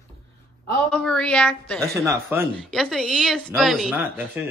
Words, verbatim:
Overreacting. That shit not funny. Yes, it is funny. No, it's not. That shit